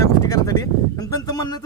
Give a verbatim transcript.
गोष्टी करण्यासाठी. आणि त्यांचं म्हणणं